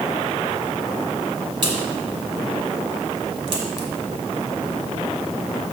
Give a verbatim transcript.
(no speech)